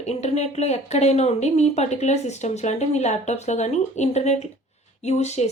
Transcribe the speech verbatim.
ఇంటర్నెట్లో ఎక్కడైనా ఉండి మీ పర్టికులర్ సిస్టమ్స్లో అంటే మీ ల్యాప్టాప్స్లో కానీ ఇంటర్నెట్ యూజ్ చేసి